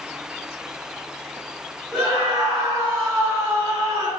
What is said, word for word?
(no speech)